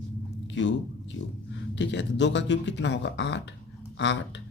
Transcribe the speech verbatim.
Cube cube. ठीक है, तो दो का क्यूब कितना होगा? आठ। आठ